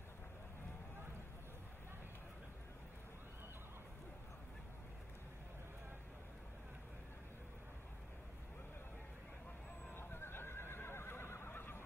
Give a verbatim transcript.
(no speech)